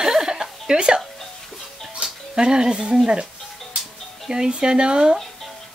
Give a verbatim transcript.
よいしょ。ほらほら進んだる。よいしょの。